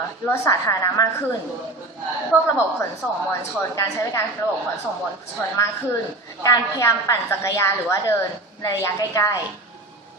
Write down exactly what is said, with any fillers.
รถสาธารณะมากขึ้นพวกระบบขนส่งมวลชนการใช้บริการระบบขนส่งมวลชนมากขึ้นการพยายามปั่นจักรยานหรือว่าเดินในระยะใกล้ๆ